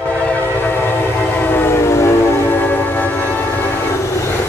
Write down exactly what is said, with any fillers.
(no speech)